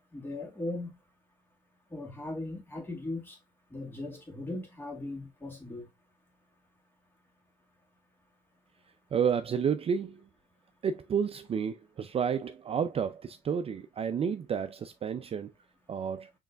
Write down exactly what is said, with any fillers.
their own or having attitudes that just wouldn't have been possible. Oh, absolutely. It pulls me right out of the story. I need that suspension or